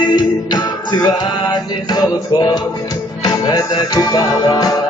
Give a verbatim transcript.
Ty ładnie z obok, będę kupała.